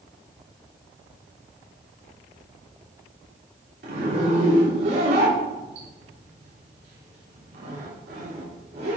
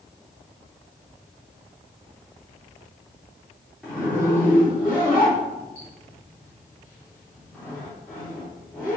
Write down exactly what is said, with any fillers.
(no speech)